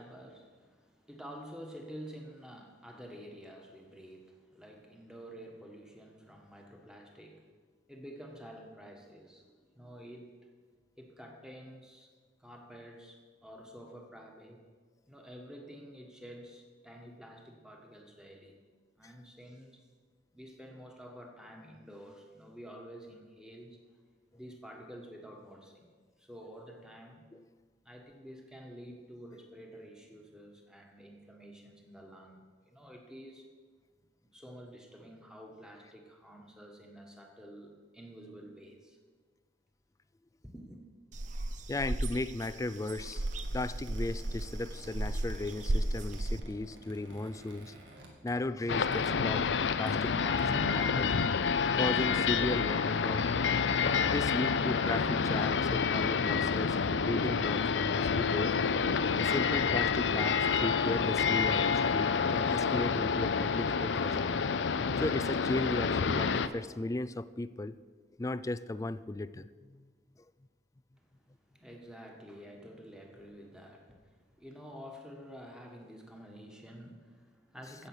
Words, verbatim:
It also settles in uh, other areas we breathe, like indoor air pollution from microplastic. It becomes silent crisis. You know, it it contains carpets or sofa fabric. You know, everything it sheds tiny plastic particles daily. And since we spend most of our time indoors, you know, we always inhale these particles without noticing. So over the time, I think this can lead to respiratory issues and inflammations in the lung. You know, it is so much disturbing how plastic harms us in a subtle, invisible ways. Yeah, and to make matter worse, plastic waste disrupts the natural drainage system in cities during monsoons. Narrow drains get clogged with plastic bags and wrappers, causing severe waterlogging. This leads to traffic jams, economic losses, and breathing problems for mosquitoes. A simple plastic bag thrown carelessly on the street can escalate into a public health hazard. So it's a chain reaction that affects millions of people, not just the one who litter. Exactly, I totally agree with that. You know, after uh, having this conversation, as a